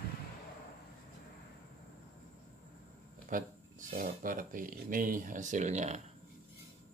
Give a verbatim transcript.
Dapat seperti ini hasilnya.